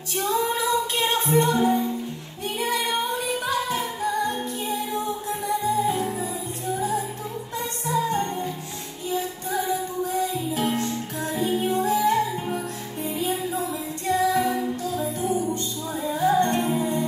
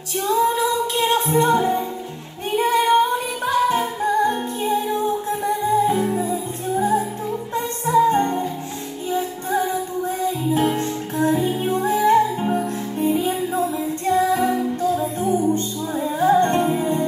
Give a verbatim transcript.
Yo no quiero flores, ni dinero, ni palmas. Quiero que me dejes llorar tus pesares y estar a tu bella cariño de alma, bebiéndome el llanto de tu soledad.